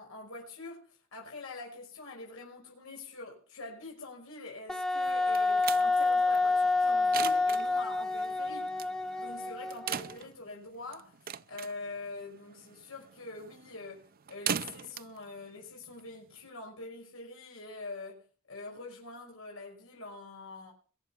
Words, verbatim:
en voiture. Après là la question elle est vraiment tournée sur tu habites en ville, est-ce que euh, il faut interdire la voiture en ville et non en périphérie? Donc c'est vrai qu'en périphérie tu aurais le droit. Euh, donc c'est sûr que oui, euh, laisser, son, euh, laisser son véhicule en périphérie et euh, euh, rejoindre la ville en,